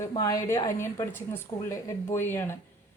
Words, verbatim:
മായയുടെ അനിയൻ പഠിച്ചിരുന്ന സ്കൂളിലെ ഹെഡ് ബോയിയാണ്.